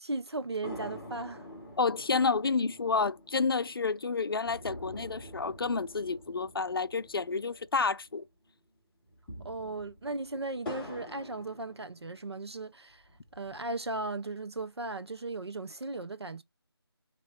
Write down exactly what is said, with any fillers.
去蹭别人家的饭。哦天呐，我跟你说，真的是，就是原来在国内的时候根本自己不做饭，来这简直就是大厨。哦，那你现在一定是爱上做饭的感觉是吗？就是，呃，爱上就是做饭，就是有一种心流的感觉。